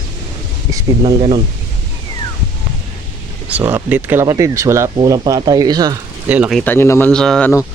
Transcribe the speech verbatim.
speed ng ganun. So update kalapatids, wala po lang pa tayo isa. Ayun, nakita nyo naman sa ano